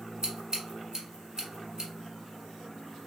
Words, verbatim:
(no speech)